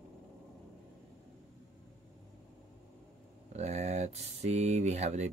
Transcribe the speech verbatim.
Let's see, we have the